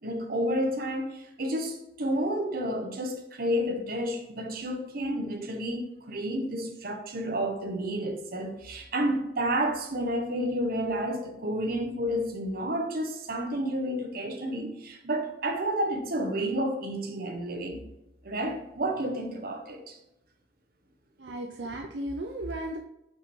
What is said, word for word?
like over a time. You just don't uh, just crave a dish, but you can literally crave the structure of the meal itself. And that's when I feel you realize the Korean food is not just something you eat occasionally, but I feel that it's a way of eating and living, right? What do you think about it? Yeah, exactly. You know, when the